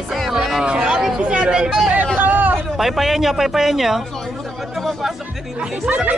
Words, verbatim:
Paypayan nyo, paypayan nyo.